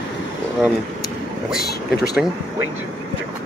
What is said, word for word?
Um, that's interesting. Wait.